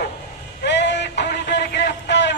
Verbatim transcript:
এই খুনিদের গ্রেফতার